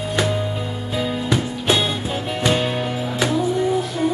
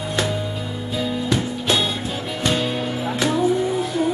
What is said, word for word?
(no speech)